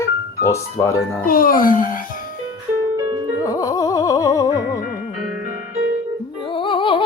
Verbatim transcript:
Ostvarena.